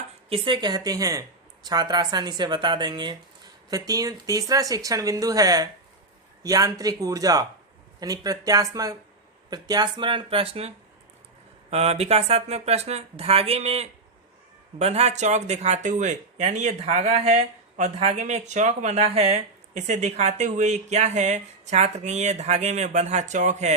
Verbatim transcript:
किसे कहते हैं? छात्र आसानी से बता देंगे। फिर तीन तीसरा शिक्षण बिंदु है यांत्रिक ऊर्जा, यानी प्रत्यास्म प्रत्यास्मरण प्रश्न, विकासात्मक प्रश्न। धागे में बंधा चौक दिखाते हुए, यानी ये धागा है और धागे में एक चौक बंधा है, इसे दिखाते हुए ये क्या है? छात्र, ये धागे में बंधा चौक है।